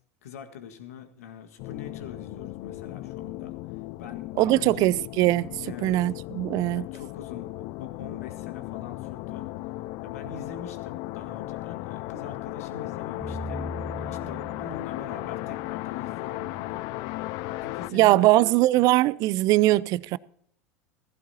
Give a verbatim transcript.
Kız arkadaşımla e, Supernatural izliyoruz mesela şu anda. Ben O da daha çok önce eski. evet, Supernatural. Evet. çok uzun, on beş sene falan sürdü. Ya ben izlemiştim daha önceden, e, kız arkadaşım izlememişti. İşte onunla beraber tekrardan izliyorum ben de. Peki senin Ya mesela bazıları var izleniyor tekrar.